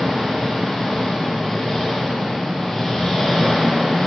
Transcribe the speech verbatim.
(no speech)